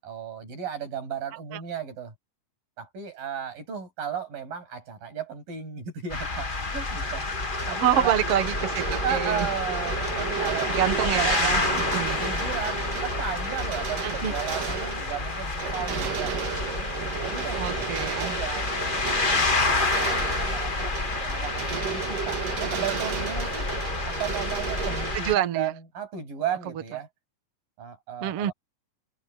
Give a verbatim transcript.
Oh, jadi ada gambaran Heeh. umumnya gitu. Tapi, eee, itu kalau memang acaranya penting gitu ya, Kak. Gitu. Tapi Oh, kalau balik lagi ke situ, oke. heeh, tapi kalau Tergantung ya, Kak, ya. Mhm. liburan itu kan panjang ya, baru Mhm. berjalan juga mungkin setahun juga gitu. Jadi ya ikutin Oke. aja gitu. Ibaratnya yang bikin suka, ya tergantung ini, apa namanya, kondisi Tujuan dan ya? ah, Oh, tujuan gitu kebutuhan. ya. Heeh, Mhm. kalau